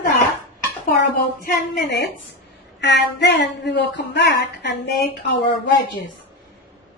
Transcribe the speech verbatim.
that for about ten minutes, and then we will come back and make our wedges.